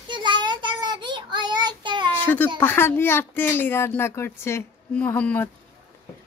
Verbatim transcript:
শুধু পানি আর তেলই রান্না করছে মোহাম্মদ।